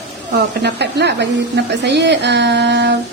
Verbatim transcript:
Oh, pendapat pula bagi pendapat saya uh,